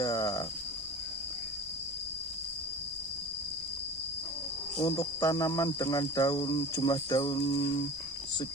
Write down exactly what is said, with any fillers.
Untuk tanaman dengan daun jumlah daun